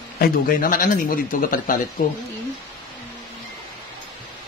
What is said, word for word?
Ay, dugay naman. Ano ni mo dito, gapalit-palit ko?